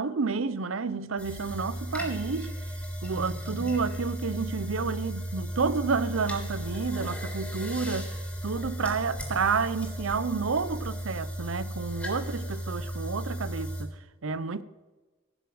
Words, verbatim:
mesmo, né? A gente está deixando o nosso país, tudo aquilo que a gente viveu ali em todos os anos da nossa vida, nossa cultura, tudo para iniciar um novo processo, né? Com outras pessoas, com outra cabeça. É muito